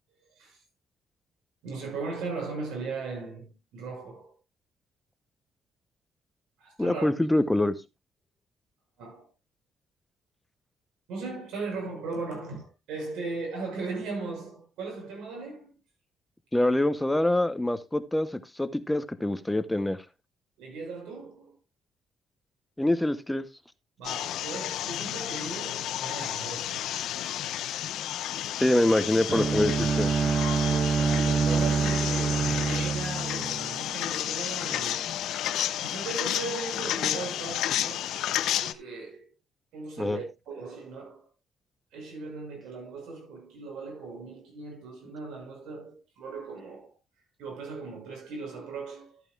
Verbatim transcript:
No sé, por alguna razón me salía en rojo. Está Ya, por el raro. filtro de colores. Ah. No sé, sale en rojo, pero bueno. Este, a lo que veníamos. ¿Cuál es el tema, Dani? Claro, le vamos a dar a mascotas exóticas que te gustaría tener. ¿Le quieres dar tú? Iníciale si quieres. Va, Sí, me imaginé por lo que me dijiste. Ajá. Así, ¿no? Ahí sí venden de que langostas por kilo vale como mil quinientos. Una langosta vale como, digo, pesa como tres kilos aprox.